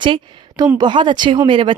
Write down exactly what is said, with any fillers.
बच्चे, तुम बहुत अच्छे हो मेरे बच्चे।